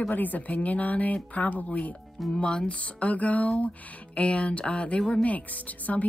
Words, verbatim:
everybody's opinion on it probably months ago, and uh, they were mixed. Some people